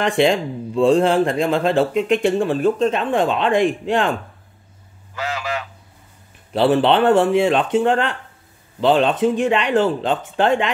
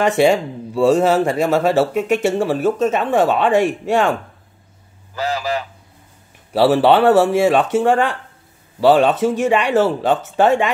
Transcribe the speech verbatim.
nó sẽ bự hơn, thành ra mình phải đục cái cái chân đó, mình rút cái cống đó bỏ đi, biết không? Vâng vâng. Rồi mình bỏ máy bơm lọt xuống đó đó, bò lọt xuống dưới đáy luôn, lọt tới đáy